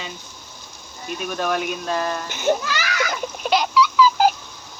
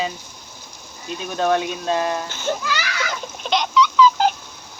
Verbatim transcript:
Friends, Sita గుద్ద వలిగిందా?